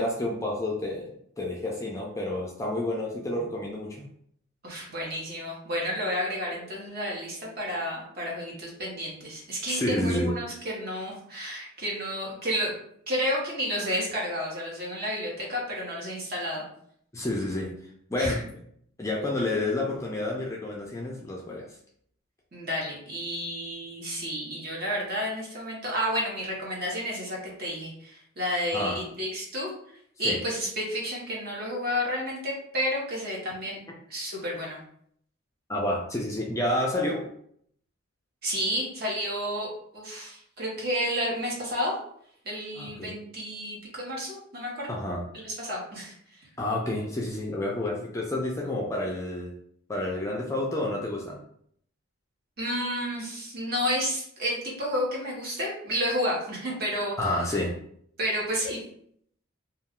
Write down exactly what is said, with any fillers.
Es que un puzzle te, te deje así, ¿no? Pero está muy bueno, sí te lo recomiendo mucho. Uf, buenísimo. Bueno, lo voy a agregar entonces a la lista para, para jueguitos pendientes. Es que Sí, tengo sí, sí. algunos que no, que no, que lo, creo que ni los he descargado, o sea, los tengo en la biblioteca, pero no los he instalado. Sí, sí, sí. Bueno, ya cuando le des la oportunidad a mis recomendaciones, los juegas. Dale, y sí, y yo la verdad en este momento, ah, bueno, mi recomendación es esa que te dije, la de It Ah, Takes Two, y pues sí. Speed Fiction que no lo he jugado realmente, pero que se ve también súper bueno. Ah, va. Sí, sí, sí. ¿Ya salió? Sí, salió, uf, creo que el mes pasado, Ah, el ok. veinte y pico de marzo, no me acuerdo, Ajá. el mes pasado. Ah, ok. Sí, sí, sí, lo voy a jugar. ¿Y tú estás lista como para el, para el Grande Theft Auto o no te gustan? Mm, no es el tipo de juego que me guste, lo he jugado, pero, Ah, sí. pero pues sí.